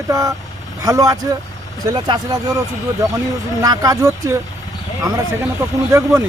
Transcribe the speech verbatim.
এটা ভালো আছে, ছেলে চাষিরা যখনই না কাজ হচ্ছে আমরা সেখানে তো কোনো দেখবো না।